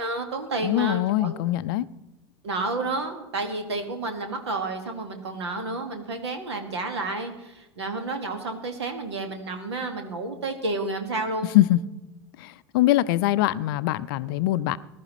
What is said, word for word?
Ờ, tốn tiền Đúng mà, chứ rồi, công còn nhận đấy. nợ nữa, tại vì tiền của mình là mất rồi, xong rồi mình còn nợ nữa, mình phải ráng làm trả lại. Là hôm đó nhậu xong tới sáng mình về mình nằm á, mình ngủ tới chiều ngày hôm sau luôn. Không biết là cái giai đoạn mà bạn cảm thấy buồn bã